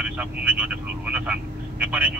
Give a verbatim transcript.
sax mun nañoo def loolu understand ba pare ñu